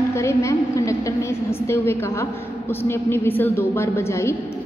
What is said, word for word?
करे ma'am, conductor ने हंसते हुए कहा। उसने अपनी विसल दो बार बजाई